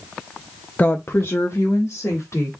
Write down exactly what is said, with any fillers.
God preserve you in safety.